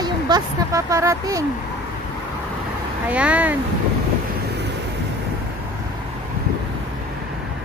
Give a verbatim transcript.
Yung bus na paparating. Ayan.